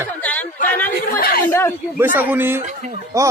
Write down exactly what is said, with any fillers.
बैसागुनि